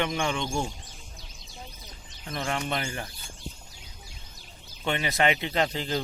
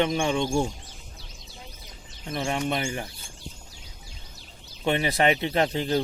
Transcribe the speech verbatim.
ના રોગો એનો રામબાણ ઇલાજ. કોઈને સાયટિકા થઈ ગયું,